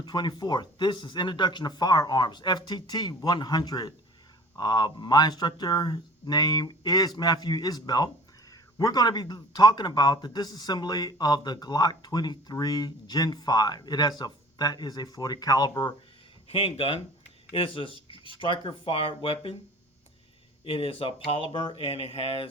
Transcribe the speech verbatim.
twenty-fourth. This is Introduction to Firearms, F T T one hundred. Uh, my instructor name is Matthew Isbell. We're going to be talking about the disassembly of the Glock twenty-three Gen five. It has a that is a forty caliber handgun. It is a striker fired weapon. It is a polymer and it has